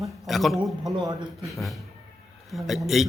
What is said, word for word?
এখন বহুত ভালো আগের থেকে এই